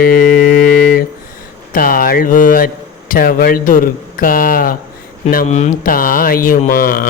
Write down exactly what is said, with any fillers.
தாழ்வு அற்றவள் துர்க்கா நம் தாயுமா